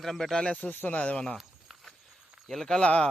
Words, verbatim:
పెట్టాలి చూస్తున్నది మన ఎలకల